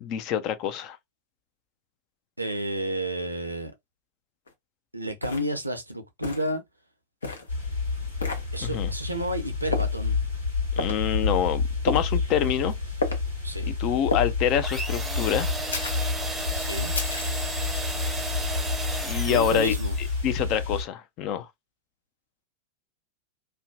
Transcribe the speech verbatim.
dice otra cosa. Eh, le cambias la estructura. Eso, uh-huh. eso se llamaba hiperbatón. Mm, no, tomas un término sí. y tú alteras su estructura. Sí. Y ahora dice otra cosa. No.